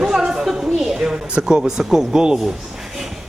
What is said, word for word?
Високо, високо в голову.